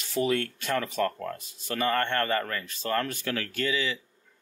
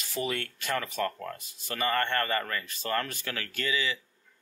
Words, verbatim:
fully counterclockwise. So now I have that range. So I'm just going to get it